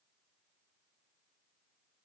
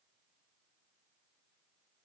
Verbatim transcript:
(no speech)